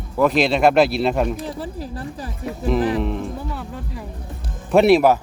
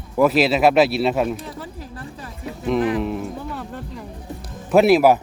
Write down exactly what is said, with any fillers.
โอเคนะครับได้ยินนะครับเดี๋ยวคนถึงน้ำจากสิบเป็นแบบมามอบรถไถเพิ่นนี่บ่